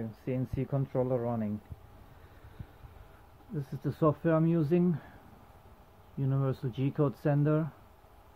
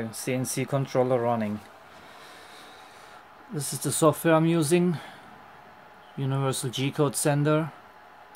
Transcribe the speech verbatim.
C N C controller running. This is the software I'm using, Universal G-Code Sender.